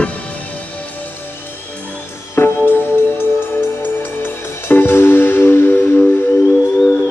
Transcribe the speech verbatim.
(no speech)